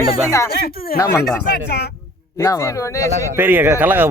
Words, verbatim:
என்ன பண்றான் பெரிய கலக